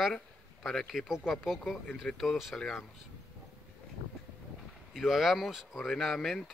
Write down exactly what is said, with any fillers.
para que poco a poco entre todos salgamos. Y lo hagamos ordenadamente